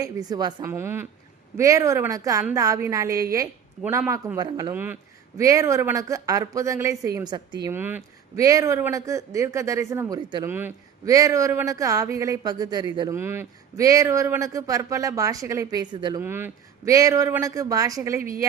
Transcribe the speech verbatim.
விசுவாசமும், வேறொருவனுக்கு அந்த ஆவினாலேயே குணமாக்கும் வரங்களும், வேறொருவனுக்கு அற்புதங்களை செய்யும் சக்தியும், வேறொருவனுக்கு தீர்க்க தரிசனம் உரைத்தலும், வேறொருவனுக்கு ஆவிகளை பகுத்தறிதலும், வேறொருவனுக்கு பற்பல பாஷைகளை பேசுதலும், வேறொருவனுக்கு பாஷைகளை வியா